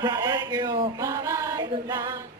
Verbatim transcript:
Thank you. Bye-bye.